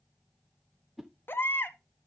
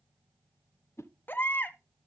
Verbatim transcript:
(no speech)